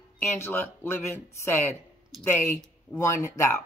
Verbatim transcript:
Angela Living said they won that